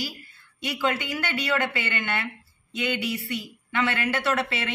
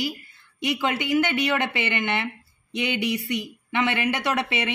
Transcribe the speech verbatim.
Equal to இந்த டியோட பேர் என்ன ஏடிசி. நம்ம ரெண்டத்தோட பேரையும்